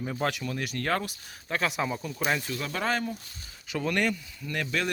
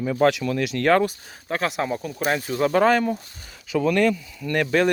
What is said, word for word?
Ми бачимо нижній ярус. Така сама конкуренцію забираємо, щоб вони не били